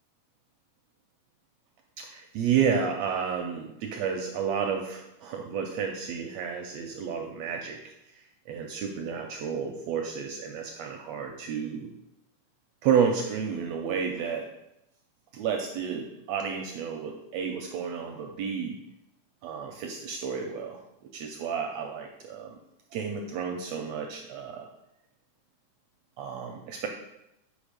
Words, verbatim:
Yeah, um, because a lot of what fantasy has is a lot of magic and supernatural forces, and that's kind of hard to put on screen in a way that lets the audience know what a what's going on, but b uh, fits the story well, which is why I liked um, Game of Thrones so much. Uh, um,